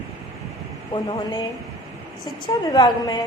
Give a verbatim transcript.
उन्होंने शिक्षा विभाग में